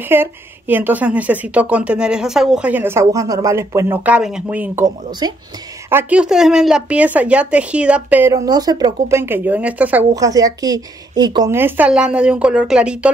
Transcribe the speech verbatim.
y entonces necesito contener esas agujas y en las agujas normales pues no caben, es muy incómodo, ¿sí? Aquí ustedes ven la pieza ya tejida, pero no se preocupen que yo en estas agujas de aquí y con esta lana de un color clarito